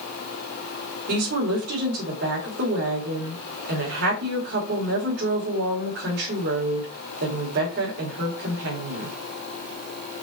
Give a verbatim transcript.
These were lifted into the back of the wagon, and a happier couple never drove along the country road than Rebecca and her companion.